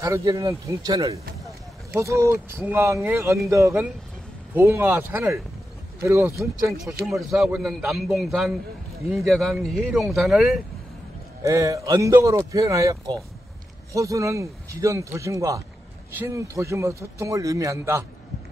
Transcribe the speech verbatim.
가로지르는 동천을, 호수 중앙의 언덕은 봉화산을, 그리고 순천 초심을 쌓고 있는 남봉산, 인제산, 해룡산을 에, 언덕으로 표현하였고, 호수는 기존 도심과 신도심의 소통을 의미한다.